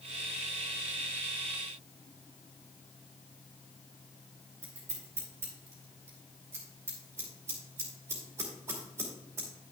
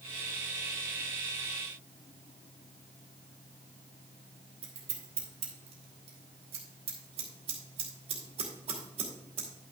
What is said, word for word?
(no speech)